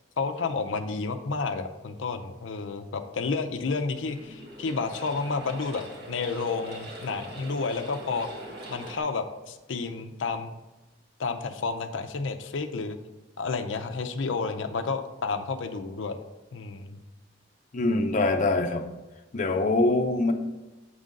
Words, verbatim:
เขาทำออกมาดีมากๆอ่ะคุณต้นเออแบบเป็นเรื่องอีกเรื่องนี้ที่ที่บาสชอบมากๆบัสดูแบบในโรงหนังด้วยแล้วก็พอมันเข้าแบบสตรีมตามตามแพลตฟอร์มต่างๆเช่น Netflix หรืออะไรอย่างเงี้ยครับ เอช บี โอ อชบีโออะไรเงี้ยบัสก็ตามเข้าไปดูด้วยอืมอืมได้ได้ครับเดี๋ยว